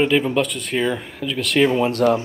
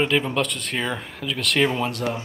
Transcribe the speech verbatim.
Dave and Buster's here. As you can see, everyone's um,